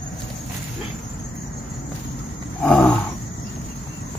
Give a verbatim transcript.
Ah.